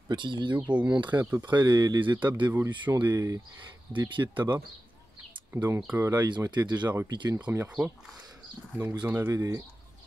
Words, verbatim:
Petite vidéo pour vous montrer à peu près les, les étapes d'évolution des, des pieds de tabac. Donc euh, là ils ont été déjà repiqués une première fois. Donc vous en avez des,